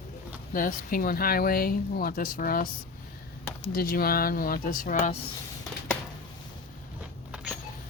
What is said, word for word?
This, Penguin Highway, we want this for us. Digimon, we want this for us.